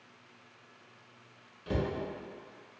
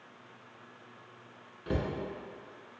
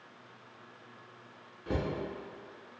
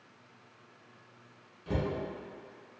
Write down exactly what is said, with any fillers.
(no speech)